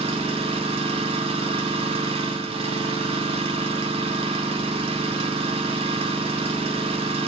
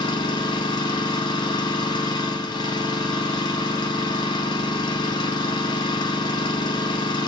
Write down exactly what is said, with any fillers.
(no speech)